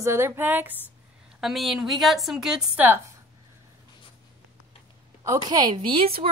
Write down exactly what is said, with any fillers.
those other packs, I mean, we got some good stuff. Okay, these were